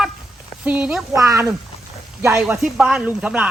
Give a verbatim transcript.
สี่นิ้วกว่าหนึ่งใหญ่กว่าที่บ้านลุงสำราญ